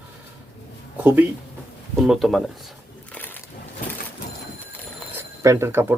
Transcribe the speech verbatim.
খুবই উন্নত মানের। প্যান্টের কাপড়